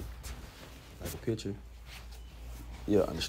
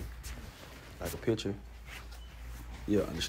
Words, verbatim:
like a picture. Yeah, understand.